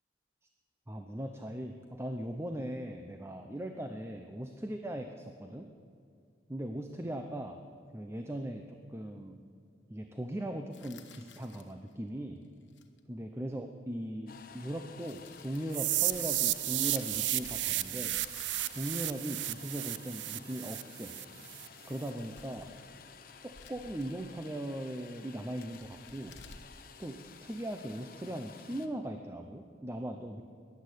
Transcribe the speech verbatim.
아, 문화 차이. 아, 나는 요번에 내가 일월 달에 오스트리아에 갔었거든? 근데 오스트리아가 그 예전에 조금 이게 독일하고 조금 비슷한가 봐, 느낌이. 근데 그래서 이 유럽도 동유럽, 서유럽이, 북유럽이 느낌이 다 다른데 북유럽이 전체적으로 좀 느낌이 억세. 그러다 보니까 조금 인종차별이 남아있는 것 같고 또 특이하게 오스트리아는 팀 문화가 있더라고. 근데 아마 너